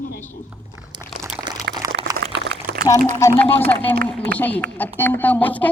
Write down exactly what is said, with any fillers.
अण्णाभाऊ साठे विषयी अत्यंत मोजके